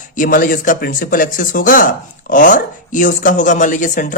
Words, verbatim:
ये मान लीजिए उसका प्रिंसिपल एक्सिस होगा और ये उसका होगा मान लीजिए सेंट्रल